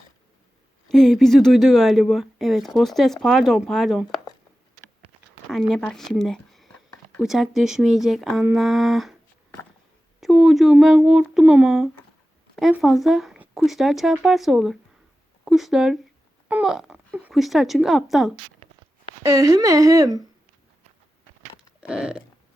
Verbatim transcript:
Bizi duydu galiba. Evet hostes pardon pardon. Anne bak şimdi. Uçak düşmeyecek anla. Çocuğum ben korktum ama. En fazla kuşlar çarparsa olur. Kuşlar ama kuşlar çünkü aptal. Ehem ehem. Ee,